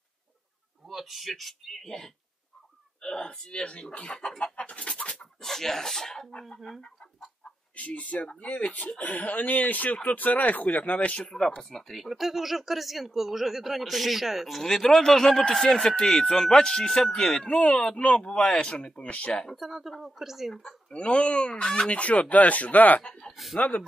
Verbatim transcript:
Вот еще четыре. А, свеженькие. Сейчас. Угу. шестьдесят девять. Они еще в тот сарай ходят, надо еще туда посмотреть. Вот это уже в корзинку, уже в ведро не помещается. В ведро должно быть семьдесят яиц, он бачит шестьдесят девять. Ну, одно бывает, что не помещает. Это надо было в корзинку. Ну, ничего, дальше, да. Надо